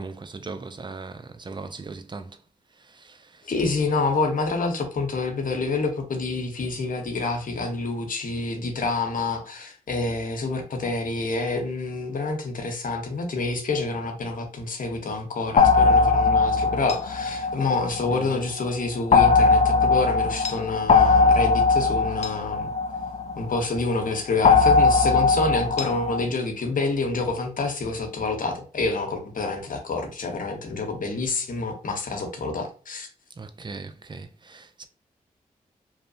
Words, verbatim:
in questo gioco se, se me lo consigli così tanto. Sì, sì, no, poi, ma tra l'altro appunto, ripeto, a livello proprio di fisica, di grafica, di luci, di trama, eh, superpoteri, è mm, veramente interessante. Infatti mi dispiace che non abbiano fatto un seguito ancora, spero ne faranno un altro, però mo sto guardando giusto così su internet e proprio ora mi è uscito un uh, Reddit su un, uh, un post di uno che scriveva Famous Second Son è ancora uno dei giochi più belli, è un gioco fantastico e sottovalutato. E io sono completamente d'accordo, cioè veramente un gioco bellissimo, ma stra sottovalutato. Ok, ok.